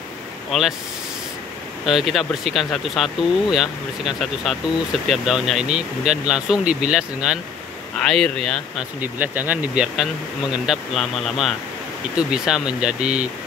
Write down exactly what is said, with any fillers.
oles, e, kita bersihkan satu-satu ya, bersihkan satu-satu setiap daunnya ini, kemudian langsung dibilas dengan air ya, langsung dibilas, jangan dibiarkan mengendap lama-lama. Itu bisa menjadi